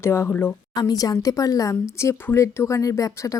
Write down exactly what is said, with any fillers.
দেওয়া হলো। আমি জানতে পারলাম যে ফুলের দোকানের ব্যবসাটা